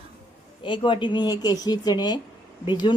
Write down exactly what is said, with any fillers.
एक वाटी मी हे केशरी चणे भिजून